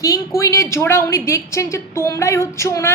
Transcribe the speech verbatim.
king কুইনের জোড়া উনি দেখছেন যে তোমরাই হচ্ছে ওনার